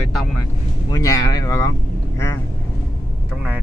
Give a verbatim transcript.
bê tông này, ngôi nhà đây bà con ha. Trong này